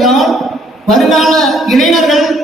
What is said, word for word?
வருங்கால இளைஞர்கள்